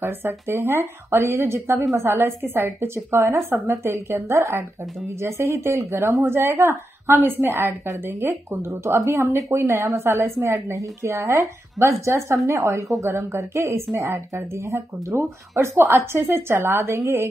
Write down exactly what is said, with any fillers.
कर सकते हैं। और ये जो जितना भी मसाला इसकी साइड पे चिपका हुआ है ना, सब मैं तेल के अंदर ऐड कर दूंगी। जैसे ही तेल गर्म हो जाएगा हम इसमें ऐड कर देंगे कुंदरू। तो अभी हमने कोई नया मसाला इसमें ऐड नहीं किया है, बस जस्ट हमने ऑयल को गर्म करके इसमें ऐड कर दिए हैं कुंदरू और इसको अच्छे से चला देंगे।